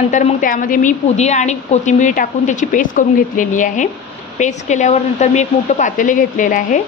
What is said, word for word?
नंतर मग त्यामध्ये मी पुदिना आणि कोथिंबीर टाकून त्याची पेस्ट करून घेतलेली आहे. पेस्ट केल्यावर नंतर मी एक मोठं पातेले घेतलेलं आहे.